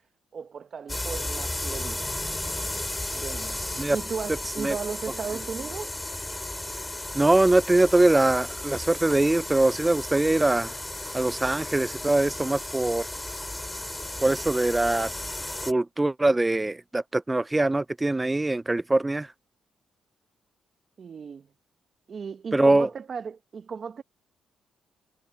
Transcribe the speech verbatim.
o por California, Florida. ¿Y tú has ido a los Estados Unidos? No, no he tenido todavía la, la suerte de ir, pero sí me gustaría ir a, a Los Ángeles y todo esto, más por, por eso de la cultura de la tecnología, ¿no?, que tienen ahí en California. Sí. ¿Y, y, pero, cómo te pare- ¿Y cómo te